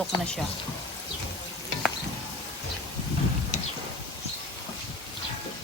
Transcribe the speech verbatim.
ko na siya.